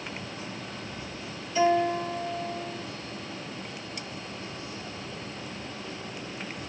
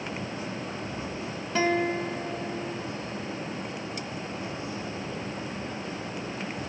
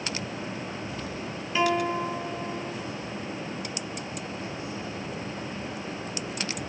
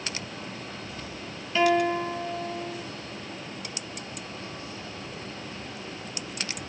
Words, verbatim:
(no speech)